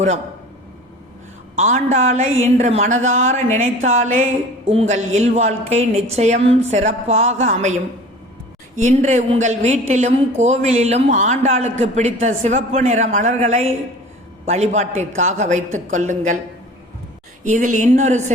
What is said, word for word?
புறம் ஆண்டாளை இன்று மனதார நினைத்தாலே உங்கள் இல்வாழ்க்கை நிச்சயம் சிறப்பாக அமையும். இன்று உங்கள் வீட்டிலும் கோவிலிலும் ஆண்டாளுக்கு பிடித்த சிவப்பு நிற மலர்களை வழிபாட்டிற்காக வைத்துக் கொள்ளுங்கள். இதில் இன்னொரு